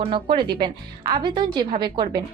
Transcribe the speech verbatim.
করে দিবেন। আবেদন যেভাবে করবেন